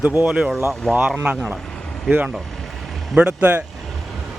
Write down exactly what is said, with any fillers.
ഇതുപോലെയുള്ള വർണ്ണങ്ങൾ ഇത് കണ്ടോ. ഇവിടുത്തെ